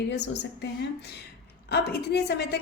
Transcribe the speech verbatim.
हो सकते हैं। अब इतने समय तक